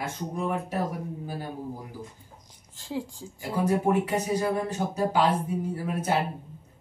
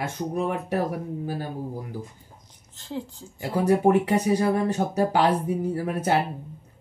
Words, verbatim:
আর শুক্রবারটা ওখানে মানে আমার বন্ধ। এখন যে পরীক্ষা শেষ হবে আমি সপ্তাহে পাঁচ দিন মানে চার